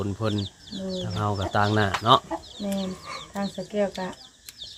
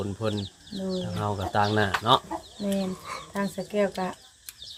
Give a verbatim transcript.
คนเพิ่นทางเฮาก็ต่างหน้าเนาะแม่นทางสะแก้วก็